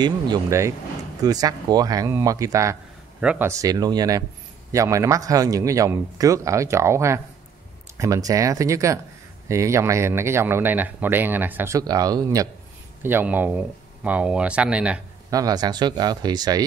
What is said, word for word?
kiếm dùng để cưa sắt của hãng Makita, rất là xịn luôn nha anh em. Dòng này nó mắc hơn những cái dòng trước ở chỗ ha. Thì mình sẽ thứ nhất á, thì cái dòng này là cái dòng này bên đây nè, màu đen này nè, sản xuất ở Nhật. Cái dòng màu màu xanh này nè, nó là sản xuất ở Thụy Sĩ.